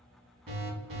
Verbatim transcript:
(no speech)